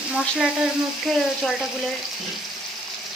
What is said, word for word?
মশলাটার মধ্যে জলটা গুলে